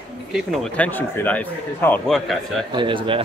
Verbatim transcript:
Keeping all the tension through that is, is hard work, actually. It is a bit.